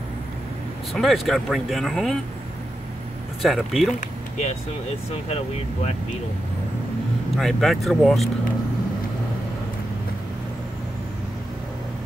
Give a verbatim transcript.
Somebody's got to bring dinner home. What's that, a beetle? Yeah, some, it's some kind of weird black beetle. Alright, back to the Wasp.